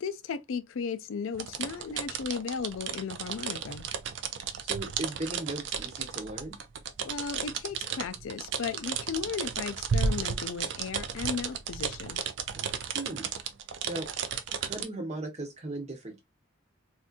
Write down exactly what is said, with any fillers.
This technique creates notes not naturally available in the harmonica. So is bidding notes easy to learn? Well, it takes practice, but you can learn it by experimenting with air and mouth position. Hmm. Now, how do harmonicas come in different